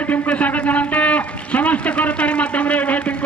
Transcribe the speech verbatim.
team को स्वागत जनाते समस्त करताली माध्यम रे उभय टीम